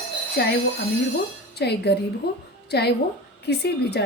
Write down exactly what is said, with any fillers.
चाहे वो अमीर हो चाहे गरीब हो, चाहे वो किसी भी